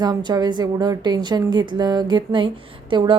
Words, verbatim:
एक्झामच्या वेळेस एवढं टेन्शन घेतलं घेत नाही तेवढं